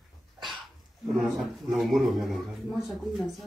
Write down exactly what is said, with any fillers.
No, no, muero, me ha cantado.